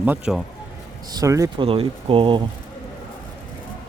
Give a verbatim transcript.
맞죠? 슬리퍼도 있고